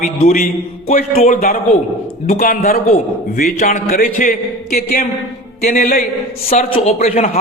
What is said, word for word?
દોરી કોઈ સ્ટોલ ધારકો દુકાન ધારકો વેચાણ કરે છે કે કેમ તેને લઈ સર્ચ ઓપરેશન